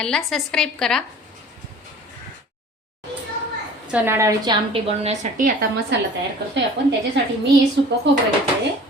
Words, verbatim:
ला सबस्क्राइब करा। चणा डाळीची आमटी बनवण्यासाठी आता मसाला तयार करतोय आपण। त्याच्यासाठी मी सुकं खोबरं घेतलंय,